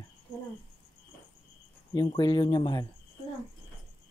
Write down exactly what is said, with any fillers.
Yung kwelyo niya, mahal.